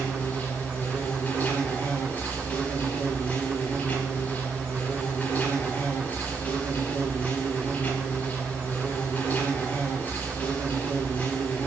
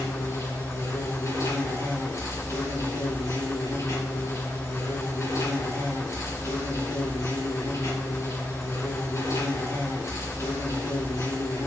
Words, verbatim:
(no speech)